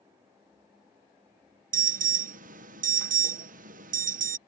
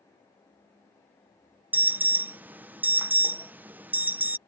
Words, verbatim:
(no speech)